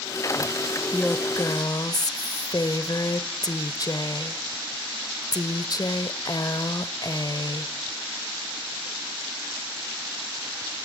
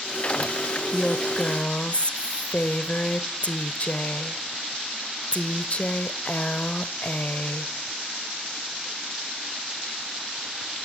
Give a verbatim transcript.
Your girl's favorite D J, D J L A.